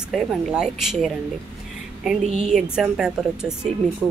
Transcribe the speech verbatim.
Subscribe and like share అండి. And ఈ exam paper వచ్చేసి మీకు